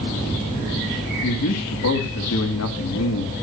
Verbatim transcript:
You do supposed to doing nothing mean.